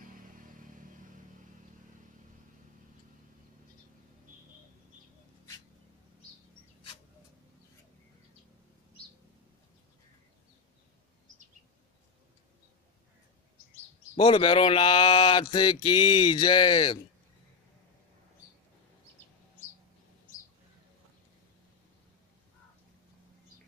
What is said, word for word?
बोल भैरवनाथ की जय।